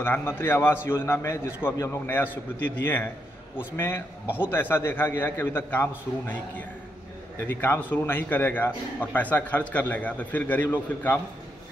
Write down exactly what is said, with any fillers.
प्रधानमंत्री आवास योजना में जिसको अभी हम लोग नया स्वीकृति दिए हैं, उसमें बहुत ऐसा देखा गया है कि अभी तक काम शुरू नहीं किया है। यदि काम शुरू नहीं करेगा और पैसा खर्च कर लेगा तो फिर गरीब लोग फिर काम